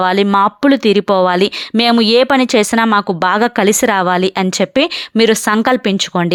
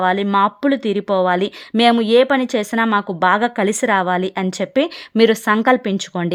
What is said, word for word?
మా అప్పులు తీరిపోవాలి, మేము ఏ పని చేసినా మాకు బాగా కలిసి రావాలి అని చెప్పి మీరు సంకల్పించుకోండి.